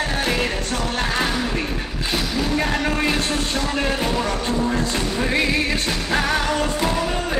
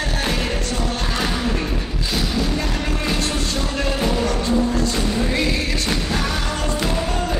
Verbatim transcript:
Got no use for showing it all up to my face. I was born to